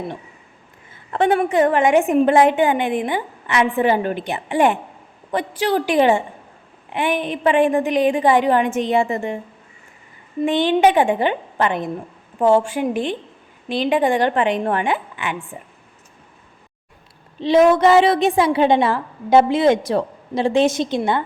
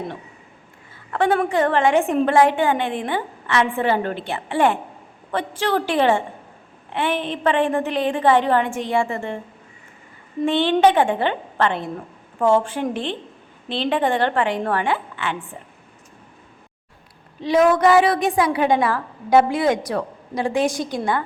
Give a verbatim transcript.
അപ്പോൾ നമുക്ക് വളരെ സിമ്പിളായിട്ട് തന്നെ ഇതിൽ നിന്ന് ആൻസർ കണ്ടുപിടിക്കാം അല്ലേ. കൊച്ചുകുട്ടികൾ ഈ പറയുന്നതിൽ ഏത് കാര്യമാണ് ചെയ്യാത്തത്? നീണ്ട കഥകൾ പറയുന്നു. അപ്പോൾ ഓപ്ഷൻ ഡി നീണ്ട കഥകൾ പറയുന്നുവാണ് ആൻസർ. ലോകാരോഗ്യ സംഘടന ഡബ്ല്യു എച്ച് ഒ നിർദ്ദേശിക്കുന്ന